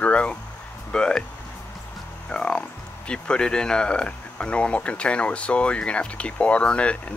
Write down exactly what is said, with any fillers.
grow, but um, if you put it in a, a normal container with soil, you're gonna have to keep watering it and